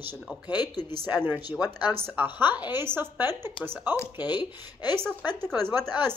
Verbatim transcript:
okay, to this energy. What else? Aha, Ace of Pentacles. Okay, Ace of Pentacles. What else?